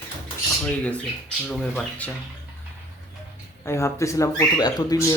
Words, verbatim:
হয়ে গেছে রুমে বাচ্চা। আমি ভাবতেছিলাম প্রথম এতদিন